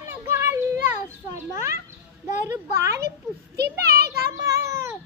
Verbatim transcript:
Dari bari pusti bega